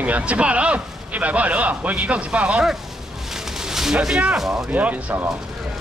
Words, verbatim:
一百了，一百块了啊，飞机降一百块。这边啊，这边少哦。